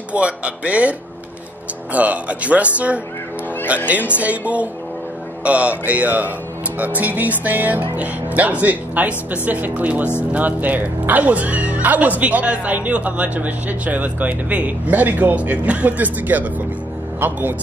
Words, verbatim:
bought a bed, uh, a dresser, an end table, uh, a, uh, a T V stand. That was it. I specifically was not there. I was, I was because up. I knew how much of a shit show it was going to be. Maddie goes, if you put this together for me, I'm going to